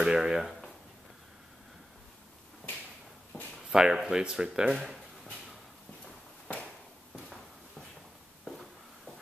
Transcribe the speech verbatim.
area. Fireplace right there.